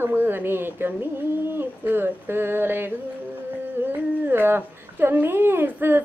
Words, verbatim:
มือนี่จนมีเกิดเธอเลยจนมีสื่อ